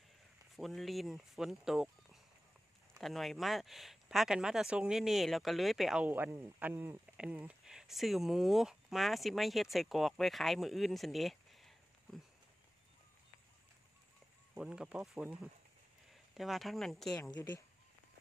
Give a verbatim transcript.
ฝนลินฝนตกแต่หน่อยมาพากันมาตะทรงนี่นี่แล้วก็เลยไปเอาอันอันอันซื้อหมูมาสิไม่เฮ็ดใส่กอกไว้ขายมืออื่นสินเด้ฝนกับพ่อฝนแต่ว่าทั้งนั้นแก่งอยู่ดิ